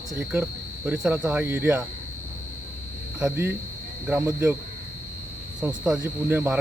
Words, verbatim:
एकर परिसराचा हा एरिया खादी ग्रामोद्योग संस्था जी पुणे महाराष्ट्र